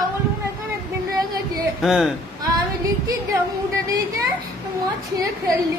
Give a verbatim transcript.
আমি লিখছি মা ছিঁড়ে ফেললি।